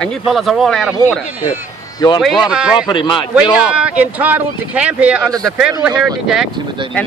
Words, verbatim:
And you fellas are all out of order. Yeah. You're on we private are, property, mate. We Get are off. entitled to camp here under the Federal Heritage Act. And